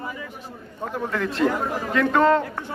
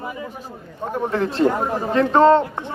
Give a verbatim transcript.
কথা বলতে দিচ্ছি, কিন্তু